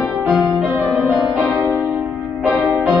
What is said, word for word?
(no speech)